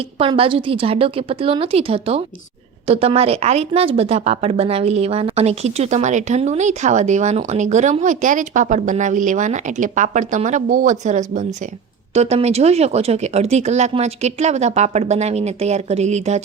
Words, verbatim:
એક પણ બાજુથી જાડો કે પતલો નથી થતો, તો તમારે આ રીતના જ બધા પાપડ બનાવી લેવાના અને ખીચું તમારે ઠંડુ નહીં થવા દેવાનું અને ગરમ હોય ત્યારે જ પાપડ બનાવી લેવાના, એટલે પાપડ તમારા બહુ જ સરસ બનશે। તો તમે જોઈ શકો છો કે અડધી કલાકમાં જ કેટલા બધા પાપડ બનાવીને તૈયાર કરી લીધા છે।